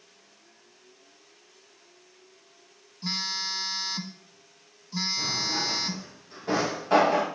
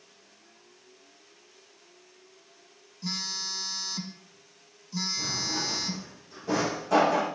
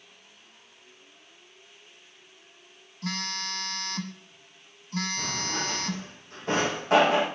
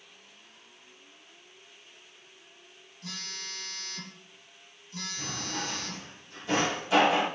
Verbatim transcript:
(no speech)